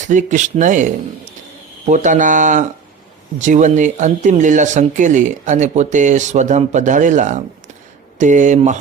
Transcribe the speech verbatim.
શ્રી કૃષ્ણએ પોતાના જીવનની અંતિમ લીલા સંકેલી અને પોતે સ્વધામ પધારેલા તે